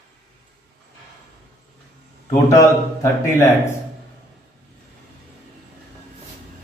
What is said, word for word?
total thirty lakhs.